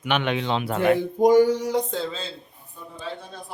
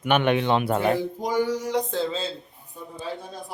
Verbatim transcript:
Non लगीन launch झालाय. Fold सेवन असा धरायचा आणि